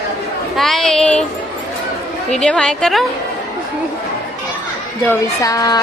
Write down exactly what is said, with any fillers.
હાય video હાય કરો જો વિશાલ